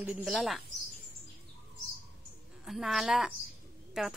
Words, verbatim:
บินไปแล้วล่ะนานละ